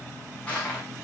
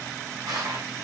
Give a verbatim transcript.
(no speech)